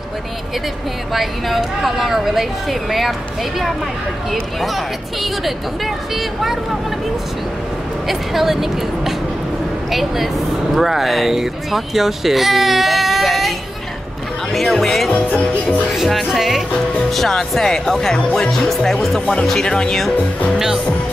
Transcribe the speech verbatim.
But then it depends, like, you know, how long a relationship, may I, maybe I might forgive you. Okay. Continue to do that shit. Why do I want to be with you? It's hella niggas. A-list. Right. Three. Talk your shit, uh, Thank you, baby. I'm here with Shantae. Shantae, okay, would you stay with someone who cheated on you? No.